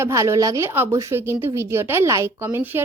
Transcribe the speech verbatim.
ভালো লাগলে অবশ্যই কিন্তু ভিডিওটা লাইক কমেন্ট শেয়ার